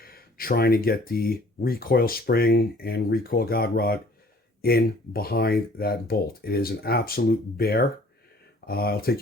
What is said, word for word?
trying to get the recoil spring and recoil guide rod in behind that bolt. It is an absolute bear. Uh, it'll take